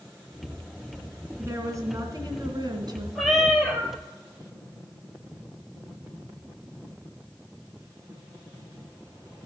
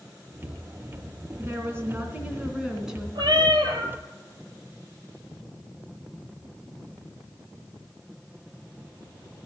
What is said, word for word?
There was nothing in the room to incriminate.